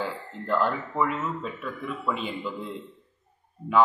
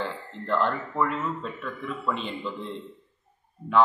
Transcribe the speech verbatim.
இந்த அருட்பொழிவு பெற்ற திருப்பணி என்பது